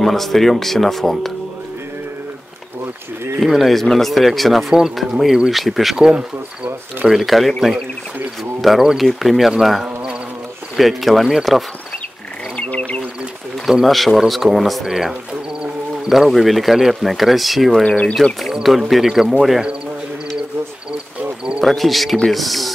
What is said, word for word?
монастырем Ксенофонт. Именно из монастыря Ксенофонт мы и вышли пешком по великолепной дороге, примерно пять километров до нашего русского монастыря. Дорога великолепная, красивая, идет вдоль берега моря, практически без